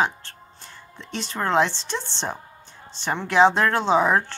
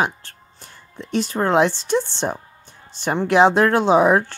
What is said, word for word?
The Israelites did so. Some gathered a large